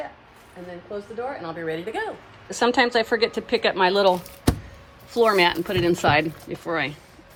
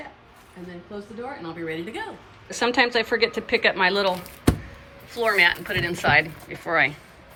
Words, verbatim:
And then close the door and I'll be ready to go. Sometimes I forget to pick up my little floor mat and put it inside before I